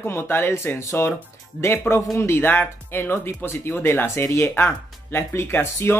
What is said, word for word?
como tal el sensor de profundidad en los dispositivos de la serie A. La explicación